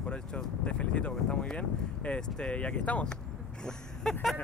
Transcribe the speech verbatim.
Por eso te felicito porque está muy bien. Este, y aquí estamos.